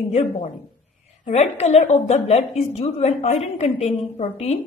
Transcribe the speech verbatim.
in their body. Red color of the blood is due to an iron-containing protein